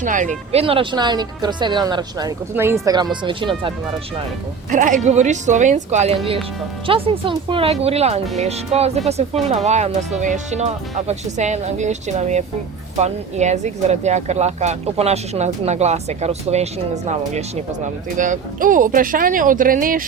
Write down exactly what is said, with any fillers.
računalnik. Vedno računalnik, ker vse delam na računalniku. Tudi na Instagramu sem večino cajtov na računalniku. Raj govoriš slovensko ali angliško? Včasih sem ful raj govorila angliško, zdaj pa se ful navajam na slovenščino, ampak še vseeno angliščina mi je ful fun jezik, zaradi tega, ker lahko oponašaš na, na glase, kar v slovenščini ne znam, v angliščini poznam. Uh, vprašanje od Rene